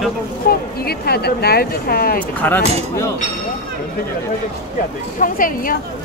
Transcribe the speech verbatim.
콕 이게 다 날도 다 갈아주고요. 평생이요?